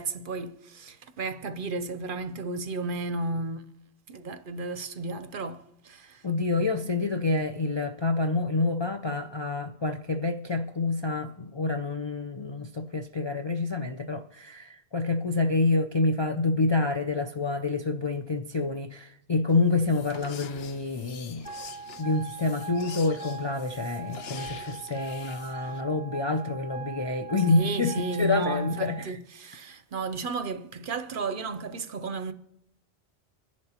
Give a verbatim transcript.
poi vai a capire se è veramente così o meno, è da, è da studiare, però Oddio, io ho sentito che il Papa, il, nu- il nuovo Papa ha qualche vecchia accusa, ora non, non sto qui a spiegare precisamente, però qualche accusa che, io, che mi fa dubitare della sua- delle sue buone intenzioni. E comunque stiamo parlando di, di un sistema chiuso, il conclave, cioè è come se fosse una, una lobby, altro che lobby gay, quindi sì, sì, no, sinceramente. infatti, no, diciamo che più che altro io non capisco come un